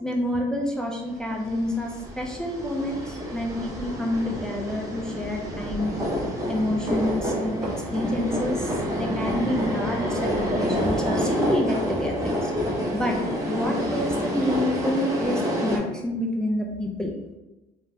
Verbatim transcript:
Memorable social gatherings are special moments when people come together to share time, emotions, and experiences. They can be large celebrations or simple get togethers. But what makes them meaningful is the connection between the people.